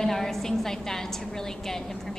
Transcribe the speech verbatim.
webinars, things like that, to really get information.